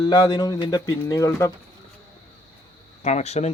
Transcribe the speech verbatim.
എല്ലാത്തിനും ഇതിൻ്റെ പിന്നുകളുടെ കണക്ഷനും